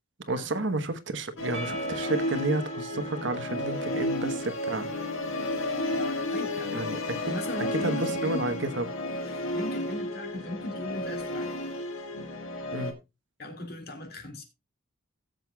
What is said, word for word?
والصراحة ما شُفتش يعني ما شُفتش شركة إن هي توظّفك علشان LinkedIn بس بتاعها. طيب يعني يعني أكيد مثلًا أكيد هتبُص LinkedIn كمان على GitHub. LinkedIn بتاعك أنت ممكن تقول إن أنت عايز تتعلّم. إمم. يعني ممكن تقول أنت عملت خمسين